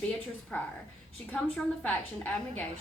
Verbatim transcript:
Beatrice Pryor. She comes from the faction Abnegation